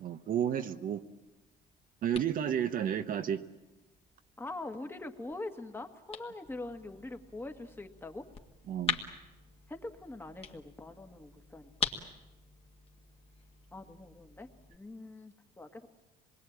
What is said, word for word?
어, 보호해주고. 아, 여기까지 일단 여기까지. 아, 우리를 보호해준다? 선안이 들어오는 게 우리를 보호해줄 수 있다고? 어. 핸드폰은 안 해도 되고 만 원으로 못 사니까. 아, 너무 어려운데? 음, 좋아. 계속